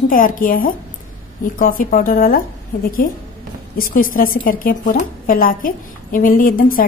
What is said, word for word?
तैयार किया है ये कॉफी पाउडर वाला। ये देखिए, इसको इस तरह से करके पूरा फैला के इवनली एकदम